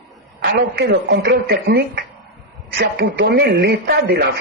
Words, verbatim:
alors que le contrôle technique, c'est pour donner l'état de la